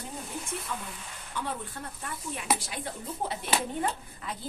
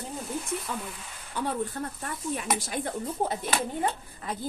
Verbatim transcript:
من بيتي قمر قمر والخامه بتاعته يعني مش عايزه اقول لكم قد ايه جميله. عجينه